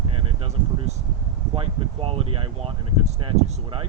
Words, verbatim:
and it doesn't produce quite the quality I want in a good statue. So what I